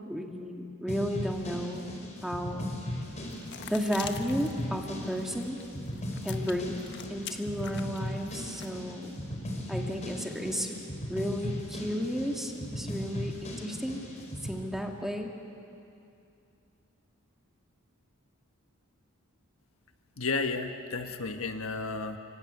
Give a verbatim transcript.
We really don't know how the value of a person can bring into our lives. So I think it's, it's really curious, it's really interesting seeing that way. Yeah, yeah, definitely. And uh,